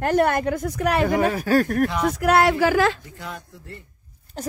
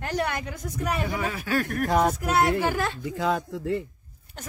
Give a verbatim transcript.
Hello आए करो subscribe करना सब्सक्राइब करना दिखा तो दे।